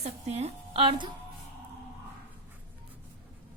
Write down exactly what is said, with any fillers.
सकते हैं अर्ध